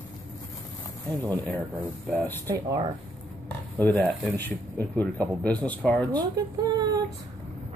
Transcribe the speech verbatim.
Angela and Eric are the best. They are. Look at that. And she included a couple business cards. Look at that.